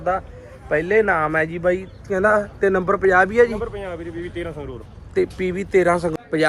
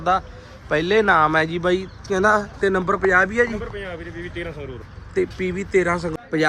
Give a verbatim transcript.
ਦਾ ਪਹਿਲੇ ਨਾਮ ਹੈ ਜੀ ਬਾਈ ਕਹਿੰਦਾ ਤੇ ਨੰਬਰ ਪੰਜਾਹ ਵੀ ਹੈ ਜੀ, ਨੰਬਰ ਪੰਜਾਹ ਵੀ ਤੇਰਾਂ ਸੰਗਰੂਰ ਤੇ ਪੀਵੀ ਤੇਰਾਂ ਸੰਗਰੂਰ।